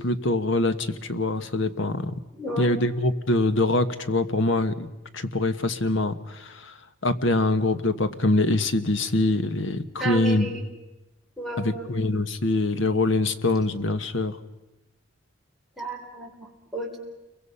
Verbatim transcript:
plutôt relatif, tu vois, ça dépend. Il y a eu Ouais. des groupes de, de rock, tu vois, pour moi, que tu pourrais facilement appeler un groupe de pop comme les A C/D C, les Ah oui, Queen, oui. Ouais, avec ouais, ouais. Queen aussi, les Rolling Stones, bien sûr. D'accord, d'accord. Ok.